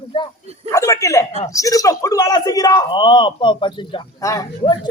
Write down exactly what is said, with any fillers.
அது மட்டும் இல்ல திரும்ப கொடுவாளா செய்கிறா அப்பா பச்சிட்டா